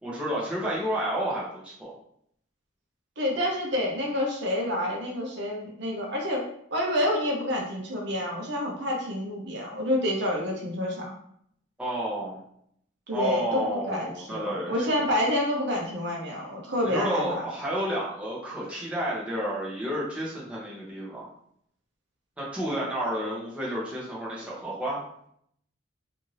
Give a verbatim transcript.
我知道，其实办 U R L 还不错。对，但是得那个谁来，那个谁那个，而且 Y U L 你也不敢停车边啊，我现在很怕停路边，我就得找一个停车场。哦。对，都不敢停。我现在白天都不敢停外面了，我特别害怕。还有两个可替代的地儿，一个是 Jason 他那个地方，那住在那儿的人无非就是 Jason 或者那小荷花。